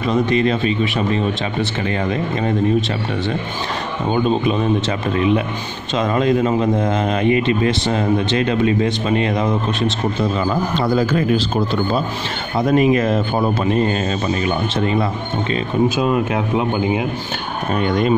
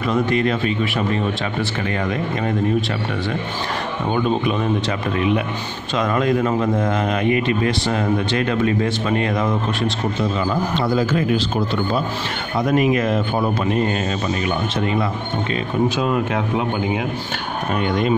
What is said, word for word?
வந்து theory of equation அப்படிங்கிற ஒரு சாப்டர்ஸ் கிடையாது, ஏன்னா இது நியூ சாப்டர்ஸு, ஓல்டு புக்கில் வந்து இந்த சாப்டர் இல்லை. ஸோ அதனால் இது நமக்கு அந்த ஐஐடி பேஸ் இந்த ஜேடபிள்யூ பேஸ் பண்ணி ஏதாவது கொஷின்ஸ் கொடுத்துருக்கானா அதில் கிரியேட்டிவ்ஸ் கொடுத்துருப்பா, அதை நீங்கள் ஃபாலோ பண்ணி பண்ணிக்கலாம். சரிங்களா? ஓகே, கொஞ்சம் கேர்ஃபுல்லாக பண்ணிங்க, எதையும்